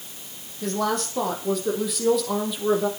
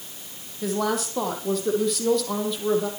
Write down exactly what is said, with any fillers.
His last thought was that Lucille's arms were about